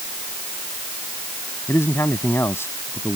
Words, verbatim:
It doesn't have anything else but the